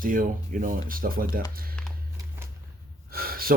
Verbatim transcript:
deal, you know, and stuff like that. So